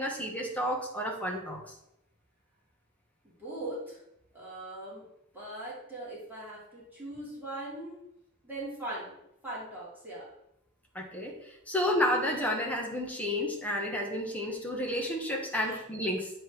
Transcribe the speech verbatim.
a serious talks or a fun talks? Both, um, but uh, if I have to choose one, then fun. Fun talks, yeah. Okay. So now the genre has been changed and it has been changed to relationships and feelings.